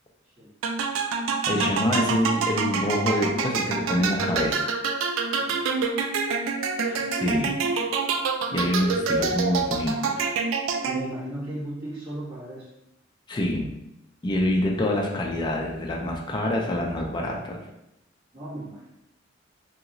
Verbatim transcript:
El Shenhua es el, el rojo de, pues, que se pone en la cabeza. Sí. Y hay unos estilos como bonitos. Me imagino que hay boutiques solo para eso. Sí. Y hay de todas las calidades, de las más caras a las más baratas. No, me imagino.